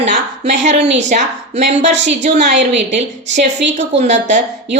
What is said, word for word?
Meharunnisa, member Shiju Nair വീട്ടിൽ, ഷെഫീഖ് കുന്നത്ത്,